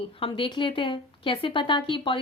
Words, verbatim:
हम देख लेते हैं कैसे पता कि